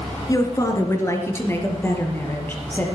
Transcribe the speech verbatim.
Your father would like you to make a better marriage, said